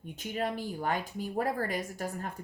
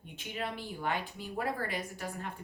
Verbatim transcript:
you cheated on me, you lied to me, whatever it is, it doesn't have to